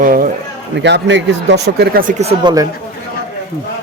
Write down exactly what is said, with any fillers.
নাকি আপনি কিছু দর্শকের কাছে কিছু বলেন।